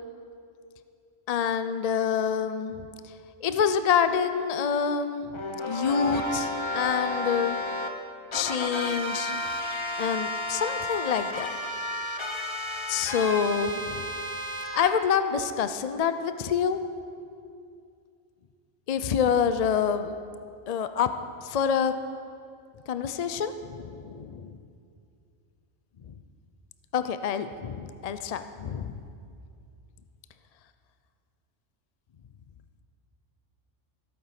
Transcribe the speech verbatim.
and um, it was regarding um, youth and uh, change and something like that. So I would love discussing that with you. If you're uh, uh, up for a conversation, okay, I'll I'll start.